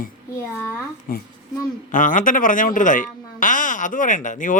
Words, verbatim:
അങ്ങനെ തന്നെ പറഞ്ഞോണ്ടിരുതായി. ആ അത് പറയണ്ട, നീ